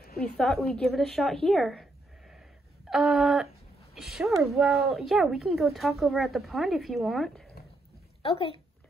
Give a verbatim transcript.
we thought we'd give it a shot here. Uh, sure. Well, yeah, we can go talk over at the pond if you want. Okay.